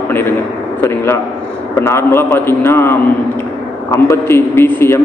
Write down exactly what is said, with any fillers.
பண்ணிடுங்க சரிங்களா. இப்போ நார்மலாக பார்த்தீங்கன்னா ஐம்பத்தி பிசிஎம்